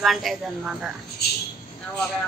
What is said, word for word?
Advantage అన్నమాట.